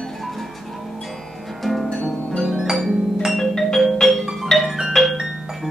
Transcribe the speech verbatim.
(no speech)